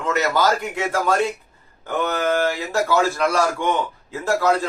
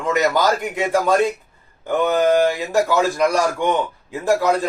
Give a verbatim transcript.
நம்முடைய மார்க்குக்கு ஏற்ற மாதிரி எந்த காலேஜ் நல்லா இருக்கும், எந்த காலேஜ்